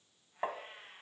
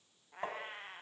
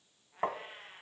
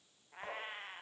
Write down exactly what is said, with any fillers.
(no speech)